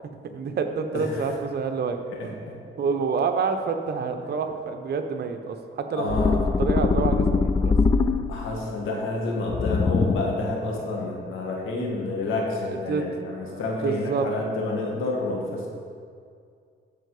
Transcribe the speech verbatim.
دي هتنام ثلاث ساعات مثلا اقل واجب. وابعد فانت هتروح بجد ميت اصلا، حتى لو كنت في الطريق هتروح جسمك متكسر. حاسس ان ده احنا لازم نقضيها يوم بقى دهب اصلا، احنا رايحين ريلاكس هناك، تت- احنا هنسترخي هناك على بالظبط. قد ما نقدر ونفصل.